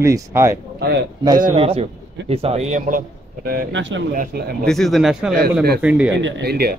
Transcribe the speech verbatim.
Please, hi. Hi. Nice to meet you. This is the national emblem of India. India. India.